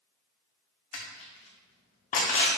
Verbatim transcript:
(no speech)